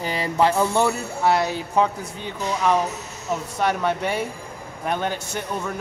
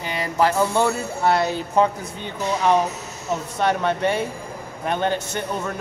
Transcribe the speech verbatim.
And by unloaded, I parked this vehicle out of the side of my bay, and I let it sit overnight.